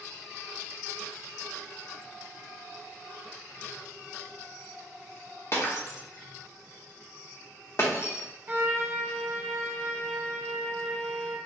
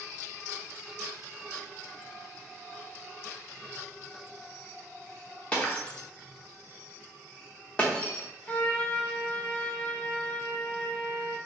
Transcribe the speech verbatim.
(no speech)